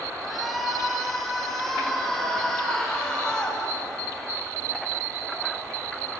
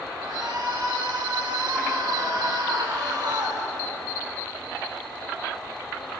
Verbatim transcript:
(no speech)